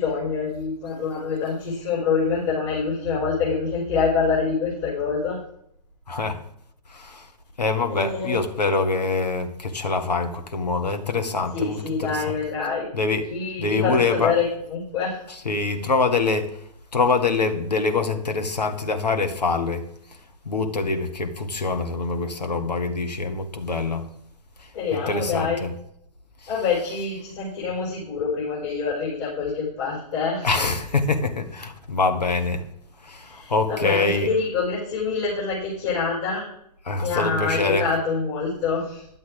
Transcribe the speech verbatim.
Sogno di parlare tantissimo, probabilmente non è l'ultima volta che mi sentirai parlare di questa cosa. Eh, eh, vabbè, io E... spero che, che ce la fai in qualche modo. È interessante, Sì, molto sì, dai, interessante. vedrai. Devi, Ti, ti devi farò pure... pa- sapere comunque. Sì, trova delle, trova delle, delle cose interessanti da fare e falle. Buttati perché funziona, secondo me, questa roba che dici, è molto bella, Speriamo, dai. interessante. Vabbè, ci, ci sentiremo sicuro prima che io arrivi da qualche parte. eh. Va bene. Va Ok, bene, è Federico, grazie mille per la chiacchierata. Mi stato un ha piacere. aiutato molto.